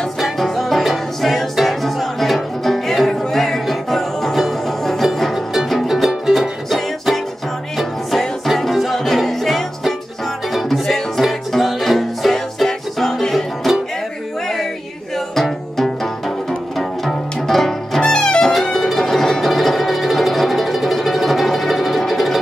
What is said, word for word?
Sales taxes on it, sales taxes on it, everywhere you go. Sales taxes on it, sales taxes on it, sales taxes on it, sales taxes on it, sales taxes on it, everywhere you go.